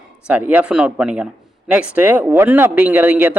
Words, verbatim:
Sorry F note பண்ணிக்கணும். Next ஒன்று அப்படிங்கிறது இங்கே